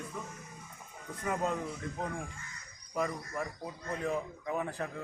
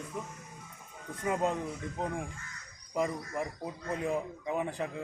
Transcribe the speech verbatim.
కృష్ణాబాద్ డిపోను వారు వారి పోర్ట్ఫోలియో రవాణా శాఖ